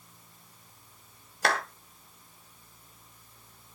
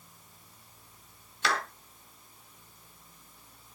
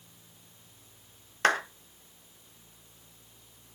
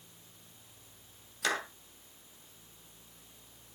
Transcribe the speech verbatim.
(no speech)